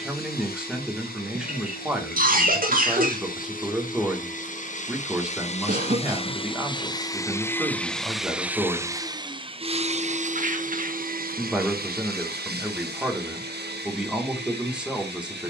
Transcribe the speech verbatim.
determining the extent of information required in the exercise of a particular authority. Recourse then must be had to the objects within the purview of that authority. And by representatives from every part of it, will be almost of themselves a sufficient